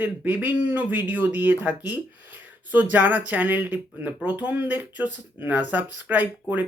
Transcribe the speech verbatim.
বিভিন্ন ভিডিও দিয়ে থাকি। সো যারা চ্যানেলটি প্রথম দেখছো সাবস্ক্রাইব করে